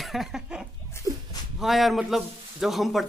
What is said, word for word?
हाँ यार, मतलब जब हम पढ़ते